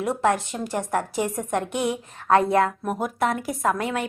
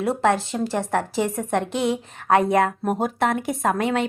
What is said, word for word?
పరిచయం చేస్తారు. చేసేసరికి అయ్యా ముహూర్తానికి సమయం